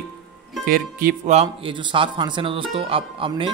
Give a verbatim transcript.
फिर keep warm, ये जो सात फंक्शन है दोस्तों आप हमने